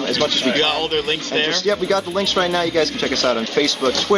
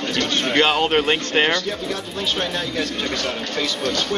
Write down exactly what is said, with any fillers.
as much as we got all their links there. Just, yep, we got the links right now. You guys can check us out on Facebook, Twitter.